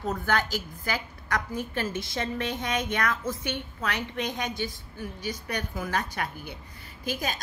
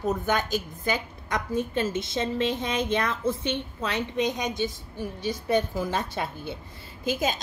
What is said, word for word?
पुर्जा एग्जैक्ट अपनी कंडीशन में है या उसी पॉइंट पे है जिस जिस पर होना चाहिए। ठीक है।